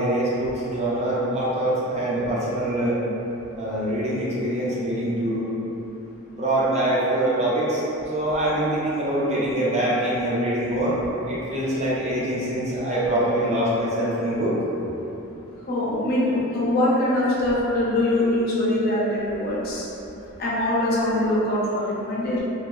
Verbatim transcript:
Various books, the author, authors, and personal uh, reading experience leading to broad life uh, topics. So I've been thinking about getting a back in uh, reading more. It feels like aging since I properly lost myself in a book. Oh, me too. Uh, What kind of stuff do you usually gravitate towards? I'm always on the lookout for recommendations.